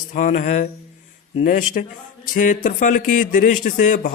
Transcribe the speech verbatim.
स्थान है। नेक्स्ट, क्षेत्रफल की दृष्टि से